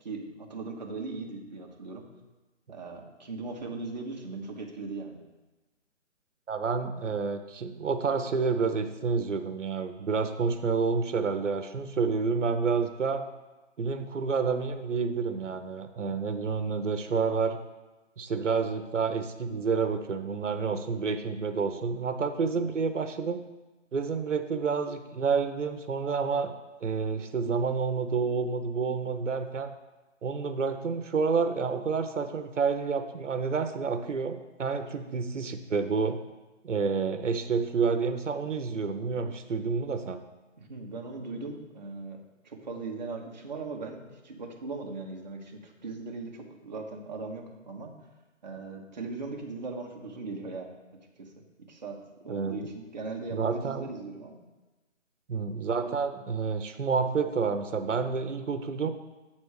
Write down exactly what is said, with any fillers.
Ki hatırladığım kadarıyla iyiydi diye hatırlıyorum. Ee, Kingdom of Heaven izleyebilirsin. Beni çok etkiledi yani. Ya ben e, ki- o tarz şeyleri biraz ekstrem izliyordum ya. Biraz konuşmayalı olmuş herhalde ya. Şunu söyleyebilirim, ben birazcık daha bilim kurgu adamıyım diyebilirim yani. E, nedir onun adı? Şu aralar işte birazcık daha eski dizilere bakıyorum. Bunlar ne olsun? Breaking Bad olsun. Hatta Prison Break'e başladım. Prison Break'te birazcık ilerledim sonra ama e, işte zaman olmadı, o olmadı, bu olmadı derken onu da bıraktım. Şu aralar ya o kadar saçma bir tercih yaptım. Ya nedense de akıyor. Bir tane Türk dizisi çıktı bu. Ee, Eşref Rüya diye mesela onu izliyorum. Bilmiyorum hiç duydun mu da sen? Ben onu duydum. Ee, çok fazla izleyen arkadaşım var ama ben hiç vakit bulamadım yani izlemek için. Türk dizileriyle çok zaten aram yok ama e, televizyondaki diziler bana çok uzun geliyor ya açıkçası. İki saat olduğu Ee, için genelde yabancı diziler zaten izliyorum ama. hı, zaten e, şu muhabbet de var mesela ben de ilk oturdum.